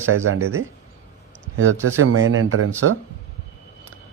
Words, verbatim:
Size అండి ఇది. ఇది వచ్చేసి మెయిన్ ఎంట్రన్స్.